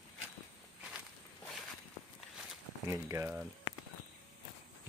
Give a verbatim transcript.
Panigan.